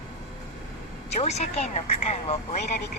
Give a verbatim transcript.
乗車券の区間をお選びください。